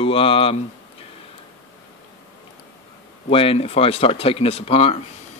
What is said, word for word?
Um, when if I start taking this apart,